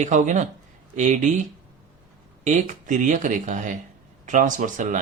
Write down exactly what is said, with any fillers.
लिखाओगे ना, एडी एक तिर्यक रेखा है, ट्रांसवर्सल लाइन।